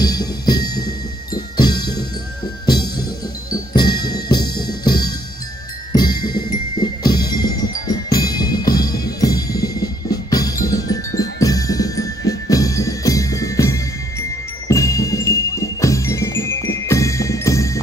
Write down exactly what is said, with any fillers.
(no speech)